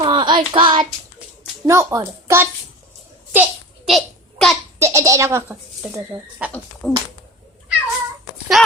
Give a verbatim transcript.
Oh, I got no other. Got it, it, got it, it, it,